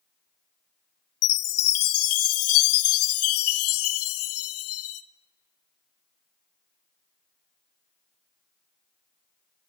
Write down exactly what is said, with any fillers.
(no speech)